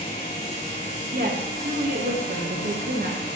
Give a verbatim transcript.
Yes, truly it was so, but they could not.